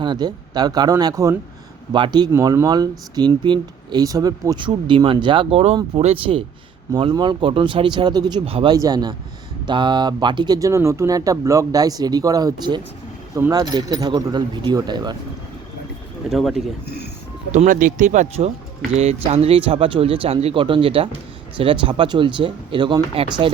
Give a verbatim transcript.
কারখানাতে। তার কারণ এখন বাটিক, মলমল, স্ক্রিন প্রিন্ট এইসবের প্রচুর ডিমান্ড। যা গরম পড়েছে, মলমল কটন শাড়ি ছাড়া তো কিছু ভাবাই যায় না। তা বাটিকের জন্য নতুন একটা ব্লক ডাইস রেডি করা হচ্ছে, তোমরা দেখতে থাকো টোটাল ভিডিওটা। এবার এটাও বাটিকে তোমরা দেখতেই পাচ্ছ যে চান্দ্রি ছাপা চলছে, চান্দ্রি কটন যেটা সেটা ছাপা চলছে। এরকম এক সাইড